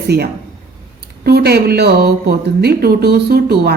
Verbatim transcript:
LCM two టేబుల్లో పోతుంది, two twos two one